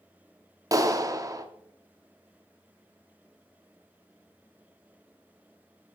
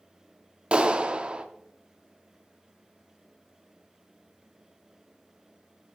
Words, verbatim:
(no speech)